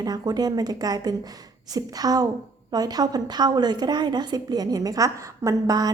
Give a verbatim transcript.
อนาคตเนี่ยมันจะกลายเป็นสิบเท่าร้อยเท่าพันเท่าเลยก็ได้นะสิบเหรียญเห็นไหมคะมันบาน